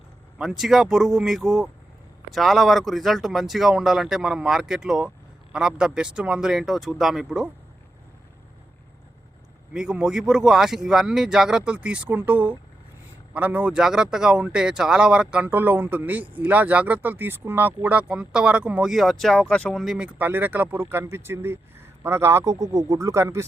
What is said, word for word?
మంచిగా పురుగు మీకు చాలా వరకు రిజల్ట్ మంచిగా ఉండాలంటే మనం మార్కెట్లో వన్ ఆఫ్ ద బెస్ట్ మందులు ఏంటో చూద్దాం. ఇప్పుడు మీకు మొగి పురుగు ఆశ ఇవన్నీ జాగ్రత్తలు తీసుకుంటూ మనము జాగ్రత్తగా ఉంటే చాలా వరకు కంట్రోల్లో ఉంటుంది. ఇలా జాగ్రత్తలు తీసుకున్నా కూడా కొంతవరకు మొగి వచ్చే అవకాశం ఉంది. మీకు తల్లి రెక్కల పురుగు కనిపించింది, మనకు ఆకుకు గుడ్లు కనిపిస్తుంది.